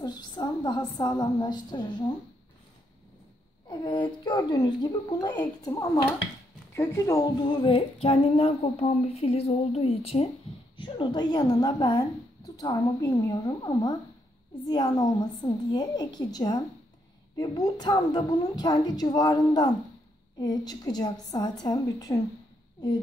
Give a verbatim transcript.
bastırırsam daha sağlamlaştırırım. Evet, gördüğünüz gibi bunu ektim ama kökü de olduğu ve kendinden kopan bir filiz olduğu için şunu da yanına ben tutar mı bilmiyorum ama ziyan olmasın diye ekeceğim. Ve bu tam da bunun kendi civarından e, çıkacak zaten bütün